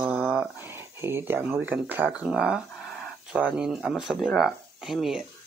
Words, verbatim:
hi tiang hui kan thla khanga chuanin ama sabera hemi